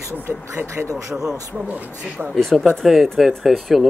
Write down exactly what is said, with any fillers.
Ils sont peut-être très très dangereux en ce moment, je ne sais pas. Ils ne sont pas très très très sûrs.